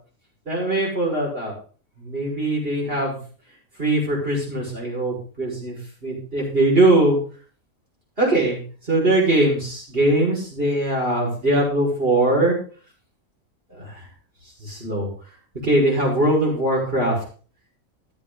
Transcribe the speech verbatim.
Let me pull that up. Maybe they have free for Christmas. I hope, because if it, if they do, okay. So their games, games they have Diablo Four. Uh, slow. Okay, they have World of Warcraft.